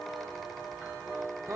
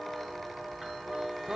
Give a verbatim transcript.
(no speech)